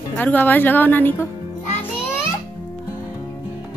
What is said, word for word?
आरू आवाज लगाओ नानी को।